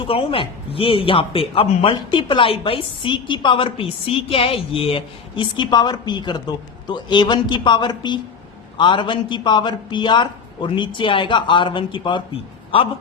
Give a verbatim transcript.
चुका हूं मैं ये यहां पे। अब मल्टीप्लाई बाई सी की पावर पी। सी क्या है? ये है। इसकी पावर पी कर दो तो ए वन की पावर पी, आर वन की पावर पी आर और नीचे आएगा आर वन की पावर पी। अब